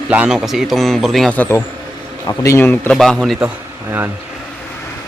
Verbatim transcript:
plano kasi itong boarding house na to, ako din yung nagtrabaho nito. Ayan.